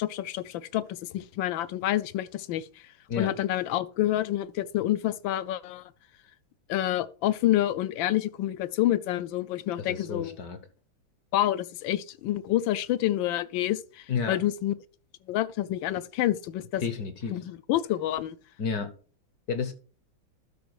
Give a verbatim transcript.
stopp, stopp, stopp, stopp, stopp, das ist nicht meine Art und Weise, ich möchte das nicht. Ja. Und hat dann damit aufgehört und hat jetzt eine unfassbare, äh, offene und ehrliche Kommunikation mit seinem Sohn, wo ich mir auch das denke, so, so stark. Wow, das ist echt ein großer Schritt, den du da gehst, ja. weil du es nicht, wie du gesagt hast, nicht anders kennst. Du bist das Definitiv. Du bist groß geworden. Ja, ja, das